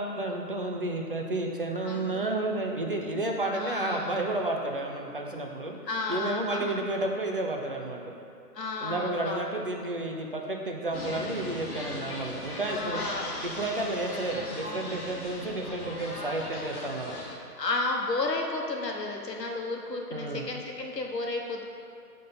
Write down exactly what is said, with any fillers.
అంటోంది ప్రతి క్షణం ఇది ఇదే పాటనే ఆ అబ్బాయి కూడా పాడతాడు అన్నమాట కలిసినప్పుడు. ఈమెమో మళ్ళీ విడిపోయేటప్పుడు ఇదే పాడతాడు అనమాట. ఇందాక మీరు అడిగినట్టు దీనికి ఇది పర్ఫెక్ట్ ఎగ్జాంపుల్ అంటే ఇది చెప్పాను నార్మల్. ఇంకా ఇప్పుడు ఇప్పుడైతే అట్లా చేస్తలేదు. Different different things different different సాహిత్యం చేస్తాను మనం. బోర్ అయిపోతున్నారు కదా జనాలు ఊరుకు ఊరుకునే సెకండ్ సెకండ్ కే బోర్ అయిపోతుంది.